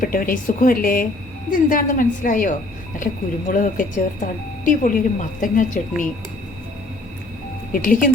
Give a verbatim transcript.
പെട്ടവരെ സുഖമല്ലേ? ഇതെന്താണെന്ന് മനസ്സിലായോ? നല്ല കുരുമുളകൊക്കെ ചേർത്ത് അടിപൊളി ഒരു മത്തങ്ങ ചട്നി. ഇഡ്ലിക്ക്